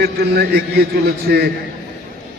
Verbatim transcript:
এর জন্য এগিয়ে চলেছে